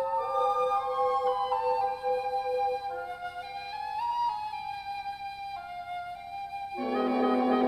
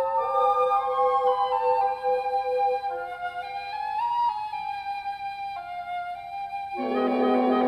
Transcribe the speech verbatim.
(no speech)